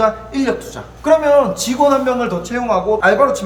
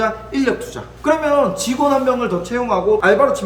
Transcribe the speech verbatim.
인력 투자. 그러면 직원 한 명을 더 채용하고 알바로